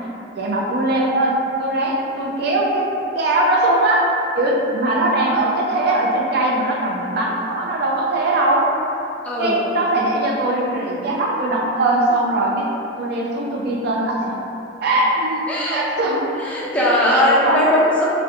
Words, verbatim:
Vậy mà tôi leo lên tôi ráng tôi kéo cái cao nó xuống á, chứ mà nó đang ở cái thế ở trên cây mà nó cầm bắn nó đâu có thế đâu. Ừ. Cái nó phải để cho tôi cái hóc tôi đập hơn, xong rồi cái tôi leo xuống tôi ghi tên nó. Trời ơi, mấy đúng